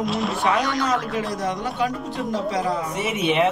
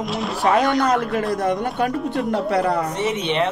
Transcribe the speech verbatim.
மூணு சாதாரண ஆளுக்கு கிடையாது, அதெல்லாம் கண்டுபிடிச்சிருந்தா பேரா. சரி